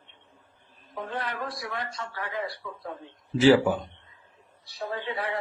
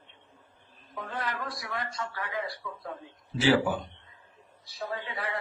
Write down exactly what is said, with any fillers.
পনেরোই আগস্ট এবার সব ঢাকা আসতে হবে। জি আপা, সবাইকে ঢাকা